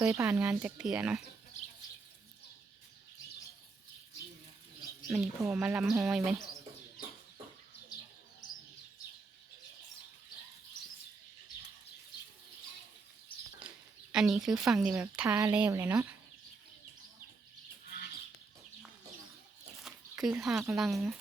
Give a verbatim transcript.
เคยผ่านงานจากเถื่อเนาะมันโผล่มาลำหอยไหมอันนี้คือฝั่งที่แบบท่าเร็วเลยเนาะคือหากลัง